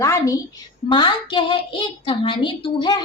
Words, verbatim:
रानी, माँ कहे एक कहानी, तू है